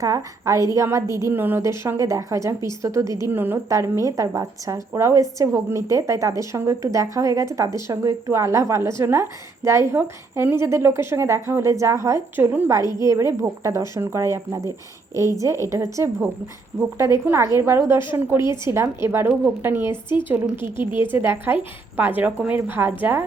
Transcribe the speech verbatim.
আর এদিকে আমার দিদির ননদের সঙ্গে দেখা যায়, পিস্তো তো দিদির ননদ, তার মেয়ে, তার বাচ্চা, ওরাও এসছে ভোগ নিতে, তাই তাদের সঙ্গে একটু দেখা হয়ে গেছে, তাদের সঙ্গে একটু আলাপ আলোচনা। যাই হোক, নিজেদের লোকের সঙ্গে দেখা হলে যা হয়। চলুন বাড়ি গিয়ে এবারে ভোগটা দর্শন করাই আপনাদের। এই যে এটা হচ্ছে ভোগ, ভোগটা দেখুন আগের বারেও দর্শন করিয়েছিলাম, এবারেও ভোগটা নিয়ে এসেছি। চলুন কি কি দিয়েছে দেখাই। পাঁচ রকমের ভাজা,